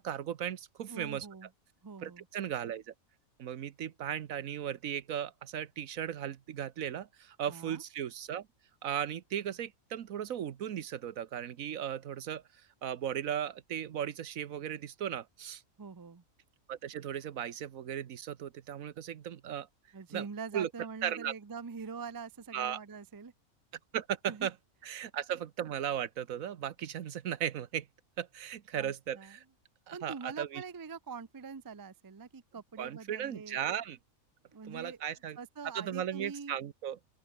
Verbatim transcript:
Cargo pants खूप हो, famous हो. होत्या. हो, हो. प्रत्येकजण घालायचा. मग मी ती पॅन्ट आणि वरती एक अ, असा टी-शर्ट घाल घातलेला फुल हां. स्लीव्हजचा आणि ते कसं एकदम थोडंसं उठून दिसत होतं. कारण की अ, थोडंसं बॉडीला ते बॉडीचा शेप वगैरे दिसतो ना, हो, हो. मग तसे थोडेसे बायसेप वगैरे दिसत होते. त्यामुळे कसं एकदम अ, एकदम जिमला फुल जातोय म्हटलं तरी खतरनाक. एकदम हिरोवाला असं सगळ्यांना वाटत असेल. असं फक्त मला वाटत होतं. बाकीच्यांचं नाही माहीत. खरंच तर. अच्छा. पण हां, आता तुम्हाला पण एक वेगळा कॉन्फिडन्स आला असेल ना, की कपडे कॉन्फिडन्स बदलले जाम. तुम्हाला म्हणजे काय सांग कसं आता आधी तुम्हाला मी एक तुम्ही सांगतो.